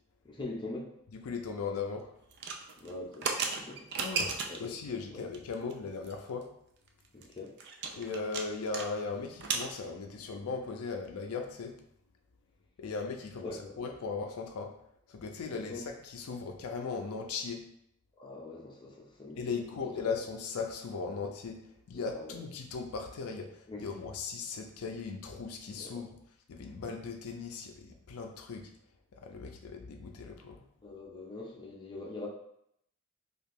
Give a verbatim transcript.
Il est tombé. Du coup, il est tombé en avant. Bah, oh, aussi, j'étais avec Amo la dernière fois. Ok. Et il euh, y, y a un mec qui commence, à, on était sur le banc opposé à la gare, tu sais. Et il y a un mec qui commence ouais. à courir pour avoir son train. Sauf que tu sais, il a les sacs qui s'ouvrent carrément en entier. Ah ouais, non, ça, ça, ça. Et là, il court, et là, son sac s'ouvre en entier. Il y a ah, tout ouais. qui tombe par terre. Il y a, oui. il y a au moins six sept cahiers, une trousse qui s'ouvre. Il y avait une balle de tennis, il y avait plein de trucs. Ah, le mec, il devait être dégoûté, le pauvre. Euh, bah, non, il y aura.